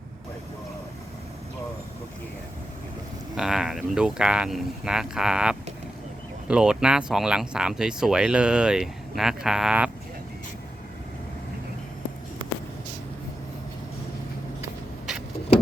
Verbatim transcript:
อ่าเดี๋ยวมาดูกันนะครับโหลดหน้าสองหลังสามสวยๆเลยนะครับ